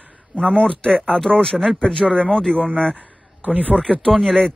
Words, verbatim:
una morte atroce nel peggiore dei modi, con, con i forchettoni elettrici